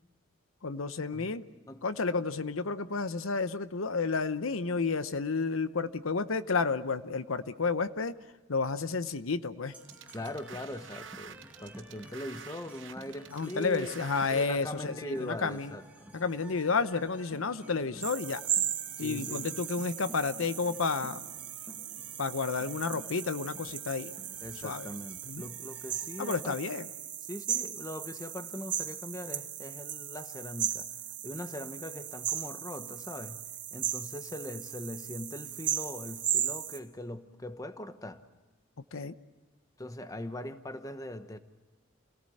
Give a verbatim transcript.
Con doce mil, cónchale, con doce mil yo creo que puedes hacer esa- eso que tú, el, el niño y hacer el cuartico de huésped. Claro, el, huer- el cuartico de huésped lo vas a hacer sencillito, pues. Claro, claro, exacto. Para que esté un televisor, un aire A un frío, televisor, ajá, una eso, cama sencillo, una individual, cami, exacto. una camita individual, su aire acondicionado, su televisor y ya. Sí, Y sí, ponte tú que un escaparate ahí como para guardar alguna ropita, alguna cosita ahí, suave. exactamente. Lo, Ujú. lo que sí, Ah, pero está aparte, bien. sí, sí, lo que sí aparte me gustaría cambiar es, es el- la cerámica. Hay una cerámica que están como rotas, ¿sabes? Entonces se le, se le siente el filo, el filo que, que lo que puede cortar. Ok. Entonces hay varias partes de, de